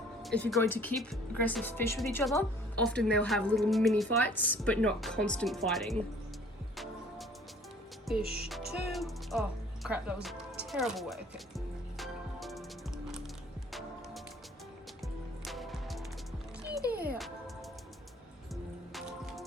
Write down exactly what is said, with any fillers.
If you're going to keep aggressive fish with each other, often they'll have little mini fights, but not constant fighting. Fish two. Oh crap, that was a terrible way. Okay. Yeah.